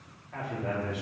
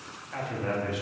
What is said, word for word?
After that, they